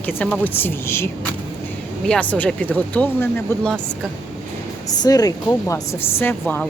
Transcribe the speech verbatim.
Це, мабуть, свіжі. М'ясо вже підготовлене, будь ласка. Сири, ковбаси, все валом.